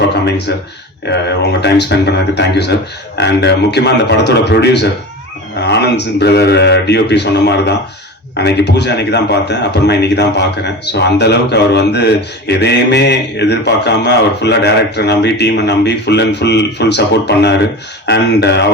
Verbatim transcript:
For coming sir. உங்கள் time spend பண்ணதுக்கு thank you sir. And முக்கியமாக அந்த படத்தோட ப்ரொடியூசர் ஆனந்த் பிரதர் டிஓபி சொன்ன மாதிரி தான், அன்னைக்கு பூஜை அன்னைக்கு தான் பார்த்தேன், அப்புறமா இன்னைக்கு தான் பார்க்குறேன். ஸோ அந்த அளவுக்கு அவர் வந்து எதையுமே எதிர்பார்க்காம அவர் ஃபுல்லாக டேரக்டரை நம்பி டீமை நம்பி full and full full support பண்ணார். அண்ட்